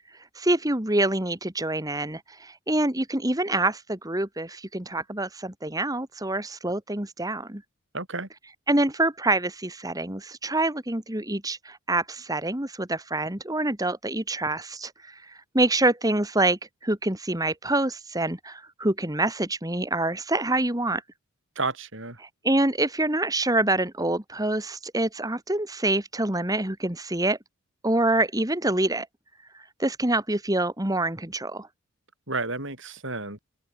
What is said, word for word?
See if you really need to join in. And you can even ask the group if you can talk about something else or slow things down. Okay. And then for privacy settings, try looking through each app's settings with a friend or an adult that you trust. Make sure things like who can see my posts and who can message me are set how you want. Gotcha. And if you're not sure about an old post, it's often safe to limit who can see it or even delete it. This can help you feel more in control. Right, that makes sense.